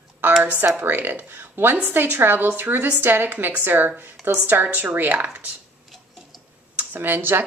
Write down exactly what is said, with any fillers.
are separated. Once they travel through the static mixer, they'll start to react. So I'm going to inject